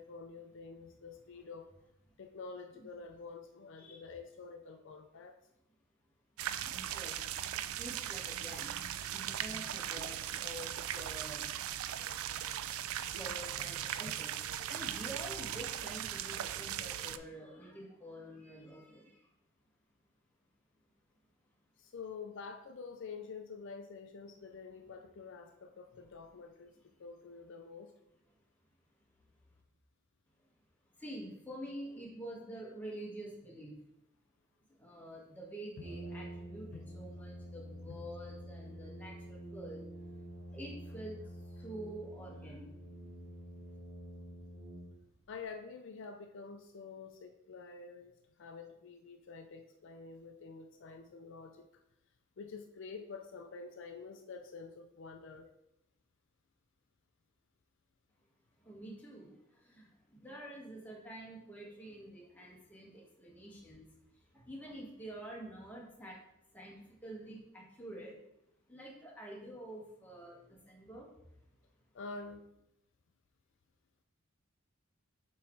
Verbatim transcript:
for new things, the speed of technological advancement, the historical context. Yes, feels like a drama. Independence of work or fluorescent icons. And we are just trying to do the things that they were uh, making fun and offering. So back to those ancient civilizations, did any particular aspect of the documentary stick out to you the most? See, for me, it was the religious belief. Uh, the way they attributed so much the gods and the natural world, it felt so organic. I agree we have become so secularized, haven't we? We try to explain everything with science and logic, which is great, but sometimes I miss that sense of wonder. Oh, me too. There is a certain poetry in the ancient explanations, even if they are not sat- scientifically accurate, like the idea of uh, the sun god. And